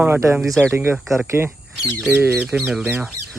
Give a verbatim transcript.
ਹੁਣ ਟਾਈਮ ਦੀ ਸੈਟਿੰਗ ਕਰਕੇ ਤੇ ਫਿਰ ਮਿਲਦੇ ਆ।